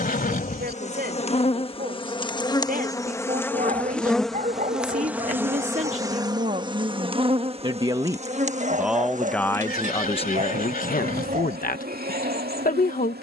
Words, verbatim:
represent moral force. Then, before revolution, conceived as an essentially moral movement. There'd be a leak with all the guides and others here, and we can't afford that. But we hope